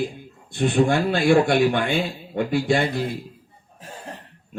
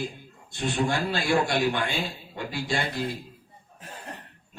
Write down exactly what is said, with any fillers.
susungan na iro kalimae wadi jaji